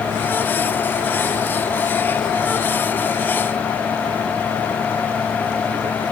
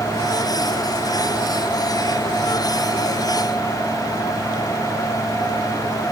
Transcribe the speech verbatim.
(no speech)